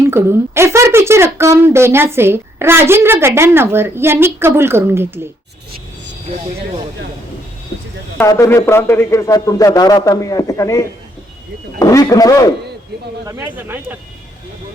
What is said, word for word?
कडून F R P ची रक्कम देण्याचे राजेंद्र गड्डांवर यांनी कबूल करून घेतले. आदरणीय प्रांत अधिकारी साहेब, तुमच्या दारात आम्ही या ठिकाणी भीक नव्हे